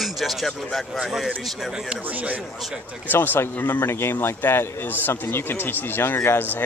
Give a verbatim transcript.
Just kept in the back of our head each and every year that we played. It's almost like remembering a game like that is something you can teach these younger guys.